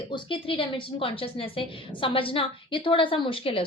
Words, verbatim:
उसकी three dimension consciousness से समझना ये थोड़ा सा मुश्किल है।